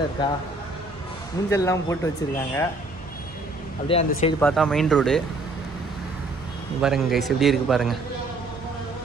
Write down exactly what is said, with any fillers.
இருக்கா ஊஞ்சல்லாம் போட்டு வச்சுருக்காங்க. அப்படியே அந்த சைடு பார்த்தா மெயின் ரோடு பாருங்க கைஸ் எப்படி இருக்குது பாருங்கள்.